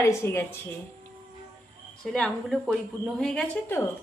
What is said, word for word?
এসে গেছে আসলে আমগুলো পরিপূর্ণ হয়ে গেছে তো